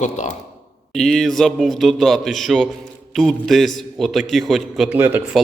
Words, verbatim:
кота. І забув додати, що тут десь отаких от котлеток